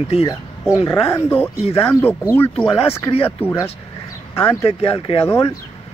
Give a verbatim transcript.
Mentira, honrando y dando culto a las criaturas antes que al Creador,